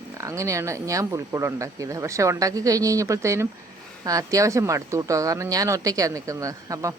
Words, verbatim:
അങ്ങനെയാണ് ഞാൻ പുൽക്കൂട് ഉണ്ടാക്കിയത്. പക്ഷേ ഉണ്ടാക്കി കഴിഞ്ഞ് കഴിഞ്ഞപ്പോഴത്തേനും അത്യാവശ്യം മടുത്തു കേട്ടോ. കാരണം ഞാൻ ഒറ്റയ്ക്കാണ് നിൽക്കുന്നത്. അപ്പം